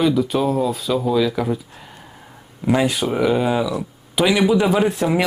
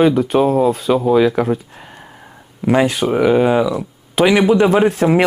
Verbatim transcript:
До цього всього, як кажуть, менш... Той не буде варитися в